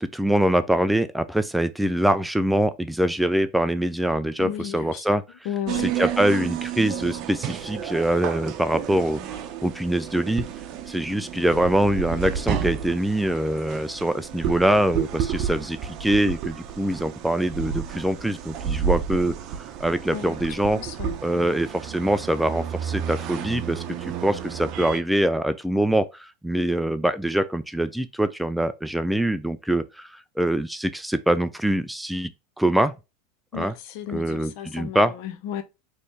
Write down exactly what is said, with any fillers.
que tout le monde en a parlé. Après, ça a été largement exagéré par les médias, hein. Déjà, il faut Oui. savoir ça, Ouais, c'est qu'il y a ouais. pas eu une crise, heu, spécifique, heu, par rapport aux aux punaises de lit. C'est juste qu'il y a vraiment eu un accent qui a été mis, heu, sur à ce niveau-là, heu, parce que ça faisait cliquer et que du coup, ils en parlaient de de plus en plus. Donc ils jouent un peu avec la peur Ouais, des bien gens, sûr. heu et forcément, ça va renforcer ta phobie parce que tu penses que ça peut arriver à à tout moment. Mais heu, bah, déjà, comme tu l'as dit, toi, tu en as jamais eu. Donc heu heu, tu sais que c'est pas non plus si commun, hein, Merci de me dire heu, ça, ça d'une me part. ouais, ouais.